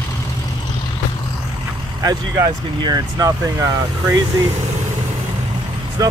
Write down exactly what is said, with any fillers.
As you guys can hear, it's nothing uh, crazy.